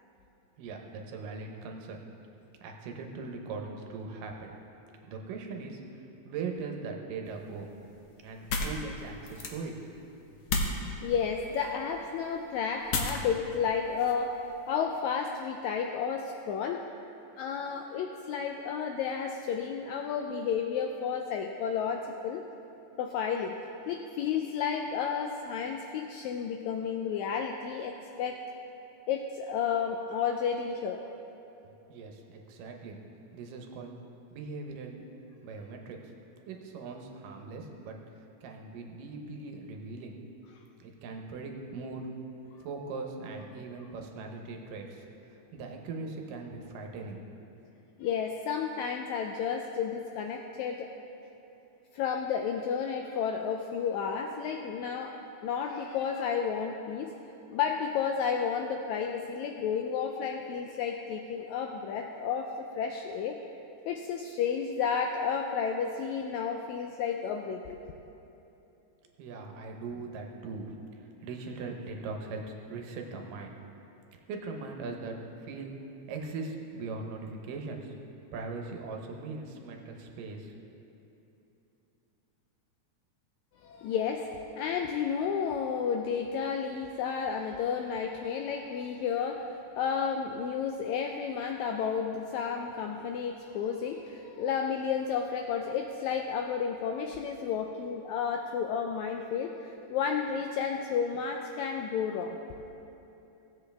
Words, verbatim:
Yeah, that's a valid concern. Accidental recordings do happen. The question is, where does that data go and who gets access to it? Yes, the apps now track habits like uh, how fast we type or scroll. Uh, it's like uh, they are studying our behavior for psychological profiling. It feels like a science fiction becoming reality. Expect it's um, already here. Yes, exactly. This is called behavioral biometrics. It sounds harmless but can be deeply revealing. It can predict mood, focus, and even personality traits. The accuracy can be frightening. Yes, sometimes I just disconnected from the internet for a few hours, like now, not because I want peace, but because I want the privacy. Like going offline feels like taking a breath of the fresh air. It's so strange that uh, privacy now feels like a break. Yeah, I do that too. Digital detox helps reset the mind. It reminds us that feel exists beyond notifications. Privacy also means mental space. Yes, and you know, data leaks are another nightmare. Like we hear um, news every month about some company exposing la millions of records. It's like our information is walking uh, through a minefield. One breach and so much can go wrong.